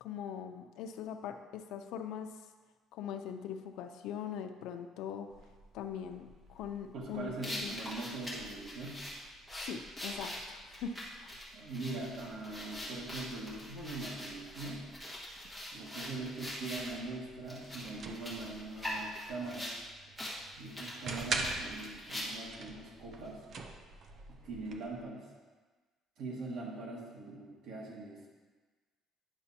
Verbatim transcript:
como estos, estas formas como de centrifugación o de pronto también con... Pues, ¿cuál es el sistema de centrifugación? Sí, exacto. Mira, uh, por ejemplo, nosotros en la televisión, nosotros tiran la muestra y la llevan a una cámara. Y estas cámaras son unas copas, tienen lámparas. Y esas lámparas lo que hacen es